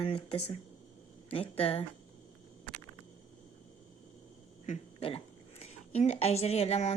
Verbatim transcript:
Nettesin. Nette. Hı, böyle. İndi əjderi yerləmə